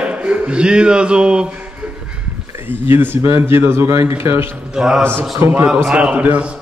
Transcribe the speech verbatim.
Jeder so, jedes Event, jeder so reingecasht. Ja, das ist komplett ausgeartet, ja.